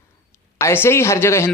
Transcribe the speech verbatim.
ऐसे ही हर जगह